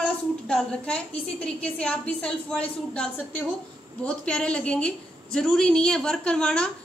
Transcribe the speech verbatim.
वाला सूट डाल रखा है। इसी तरीके से आप भी सेल्फ वाले सूट डाल सकते हो, बहुत प्यारे लगेंगे। जरूरी नहीं है वर्क करवाना,